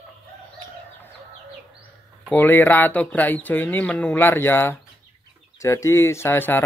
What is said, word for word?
Kolera atau brak hijau ini menular ya. Jadi saya sarankan